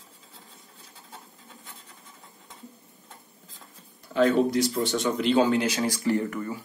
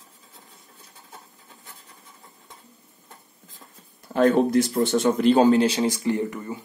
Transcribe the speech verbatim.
I hope this process of recombination is clear to you.